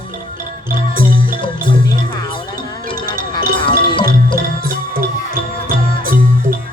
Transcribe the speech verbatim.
วันนี้ขาวแล้วนะหน้าขาขาวดีนะ